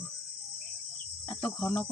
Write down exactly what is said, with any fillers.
এত ঘন